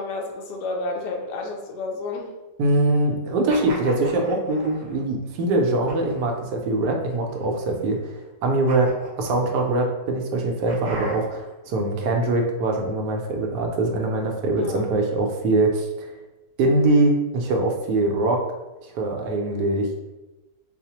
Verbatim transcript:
was ist oder dein Favorite Artist oder so? Hm, unterschiedlich. Also ich höre auch wirklich wie viele Genres. Ich mag sehr viel Rap, ich mochte auch sehr viel Ami-Rap, Soundcloud-Rap bin ich zum Beispiel ein Fan von, aber auch so ein Kendrick war schon immer mein Favorite Artist, einer meiner Favorites, und höre ich auch viel Indie, ich höre auch viel Rock, ich höre eigentlich